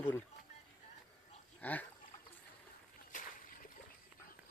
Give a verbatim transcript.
บุญฮะ